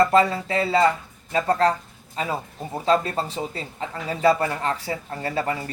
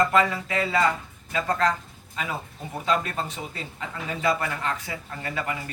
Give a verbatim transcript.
kapal ng tela, napaka ano, komportable pang suotin. At ang ganda pa ng accent, ang ganda pa ng